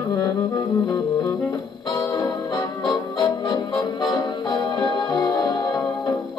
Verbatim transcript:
(no speech)